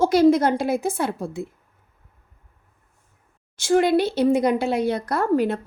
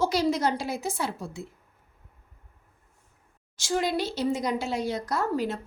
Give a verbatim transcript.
ఒక ఎనిమిది గంటలు అయితే సరిపోద్ది. చూడండి ఎనిమిది గంటలు అయ్యాక మినప